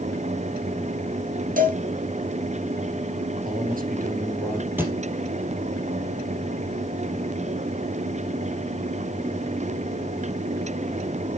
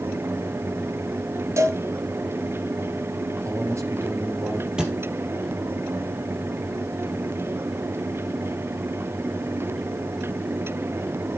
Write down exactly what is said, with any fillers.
Colin must be doing the vlog.